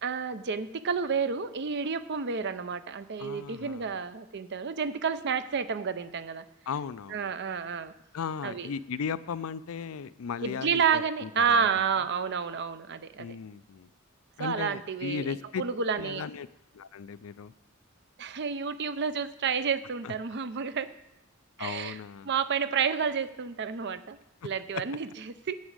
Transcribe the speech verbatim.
ఆ! జంతికలు వేరు. ఈ ఇడియప్పం వేరన్నమాట. అంటే ఇది టిఫిన్‌గా ఆహా! తింటారు. జంతికలు స్నాక్స్ ఐటెమ్‌గా తింటాం గదా! ఆ! అవునవును. ఆ! ఆ! ఆ! అవి. ఈ ఇడియప్పం అంటే ఇడ్లీ మలయాళీస్ లాగానే ఆ! జేసుకుంటారు గదా! ఆ! అవునవును. అవును. అదే. అదే. హుహు. సో, అంటే ఈ అలాంటివి. ఇక రెసిపీ పునుగులని ఎలా నేర్చుకున్నారండి మీరు? యూట్యూబ్‌లో చూసి ట్రై చేస్తూ ఉంటారు మా అమ్మగారు. అవునా? మా పైన ప్రయోగాలు చేస్తూ ఉంటారన్నమాట. ఇలాంటివన్నీ చేసి.